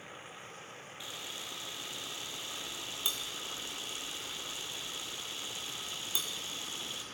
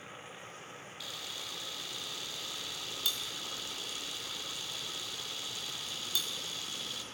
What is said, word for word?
(no speech)